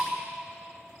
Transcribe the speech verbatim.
(no speech)